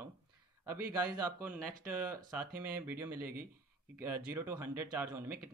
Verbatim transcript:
हूँ। अभी गाइज आपको नेक्स्ट साथ ही में वीडियो मिलेगी जीरो टू हंड्रेड चार्ज होने में कितना